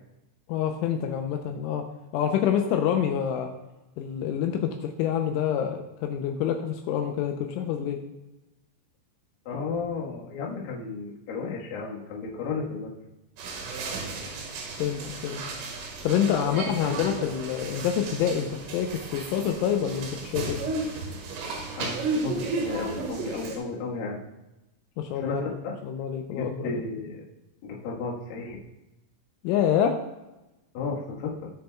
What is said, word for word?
اه فهمتك عامة. اه على فكرة مستر رامي هو ال- اللي انت كنت بتحكي لي عنه ده كان بيقول لك حافظ قرآن وكده، انت كنت مش حافظ ليه؟ اه يا عم كان كان وحش يا عم، كان بيكرهني في المادة. فهمتك فهمتك. طب انت عامة احنا عندنا في ال... انت في ابتدائي، انت في ابتدائي كنت شاطر طيب ولا ما كنتش شاطر؟ انا كنت شاطر في ابتدائي قوي قوي قوي قوي قوي يعني. ما شاء الله السنة عليك، ما التالتة شاء الله عليك، الله جبت اكبر عليك. جبت أربعة وتسعين. ياه. اه في سنة ستة.